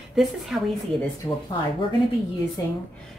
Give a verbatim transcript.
This is how easy it is to apply. We're going to be using